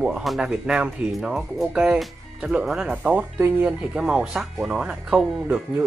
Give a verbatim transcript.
của Honda Việt Nam thì nó cũng ok, chất lượng nó rất là tốt. Tuy nhiên thì cái màu sắc của nó lại không được như